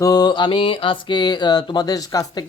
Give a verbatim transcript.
তো আমি আজকে তোমাদের কাছ থেকে